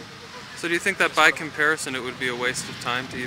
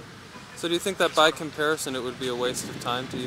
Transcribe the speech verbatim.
So do you think that by comparison it would be a waste of time to